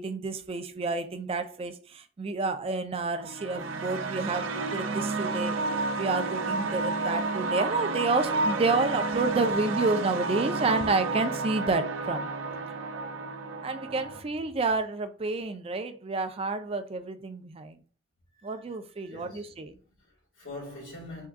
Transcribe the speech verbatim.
eating this fish, we are eating that fish, we are in our sh- boat, we have to cook this today, we are cooking the, that today, and all they all they all upload the videos nowadays, and I can see that from, and we can feel their pain, right? Their hard work, everything behind. What do you feel? What do you Yes. say? For fishermen,